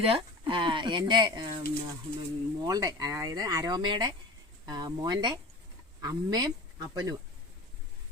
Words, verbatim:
ഇത് എൻ്റെ മോളുടെ അതായത് അരോമയുടെ മോൻ്റെ അമ്മയും അപ്പനും